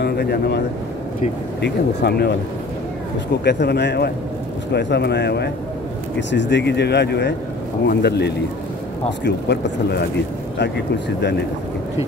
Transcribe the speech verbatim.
का जाना माना ठीक ठीक है, वो सामने वाला उसको कैसा बनाया हुआ है, उसको ऐसा बनाया हुआ है कि सिजदे की जगह जो है वो अंदर ले लिए, उसके ऊपर पत्थर लगा दिए ताकि कोई सिजदा नहीं कर सके।